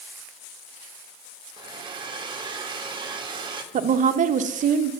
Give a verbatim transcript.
But Muhammad was soon